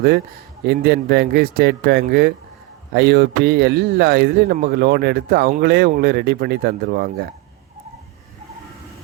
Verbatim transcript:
Indian பேங்க்கு, state பேங்க்கு, IOB எல்லா இதுலேயும் நமக்கு லோன் எடுத்து அவங்களே உங்களுக்கு ரெடி பண்ணி தந்துடுவாங்க.